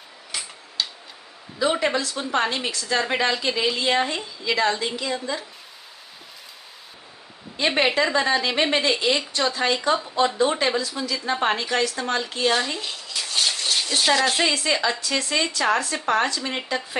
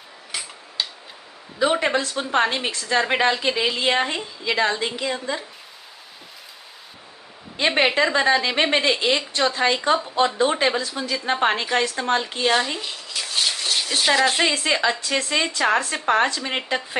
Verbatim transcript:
दो टेबलस्पून पानी mix jar में डाल के ले लिया है, ये डाल देंगे अंदर। ये बैटर बनाने में मैंने एक चौथाई कप और दो टेबलस्पून जितना पानी का इस्तेमाल किया है। इस तरह से इसे अच्छे से चार से पाँच मिनट तक